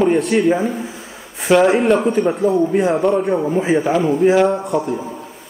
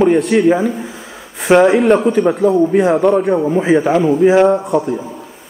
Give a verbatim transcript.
يسير يعني، فإلا كتبت له بها درجة ومحيت عنه بها خطيئة.